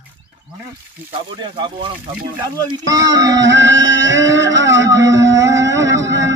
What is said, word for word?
साबो दे साबो आनो साबो चालू है वीडियो